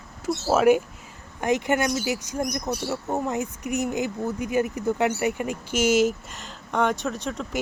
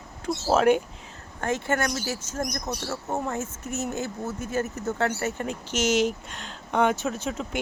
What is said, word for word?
একটু পরে এইখানে আমি দেখছিলাম যে কত রকম আইসক্রিম, এই বৌদির আর কি দোকানটা, এখানে কেক, ছোট ছোট